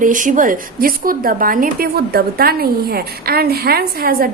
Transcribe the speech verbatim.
decibel, जिसको दबाने पे वो दबता नहीं है, एंड हैंस हैज अ